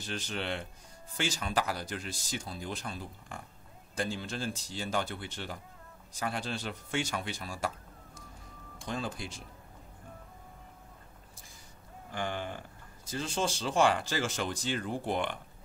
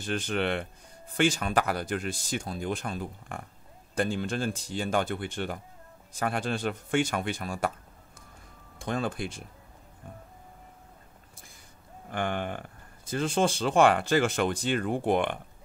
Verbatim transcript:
其实是非常大的，就是系统流畅度啊。等你们真正体验到就会知道，相差真的是非常非常的大。同样的配置，呃，其实说实话呀，这个手机如果